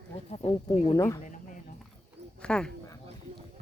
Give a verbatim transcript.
องค์ปู่เนาะค่ะ